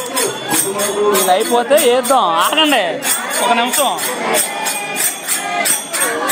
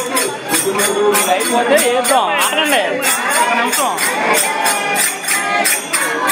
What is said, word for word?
అయిపోతే వేద్దాం. ఆగండి ఒక నిమిషం.